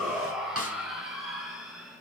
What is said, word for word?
(no speech)